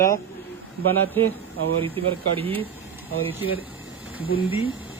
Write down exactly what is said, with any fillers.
बनाते और इसी बार कढ़ी और इसी बार बूंदी